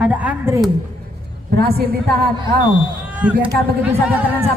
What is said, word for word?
Ada Andre berhasil ditahan. Oh, dibiarkan begitu saja terlalu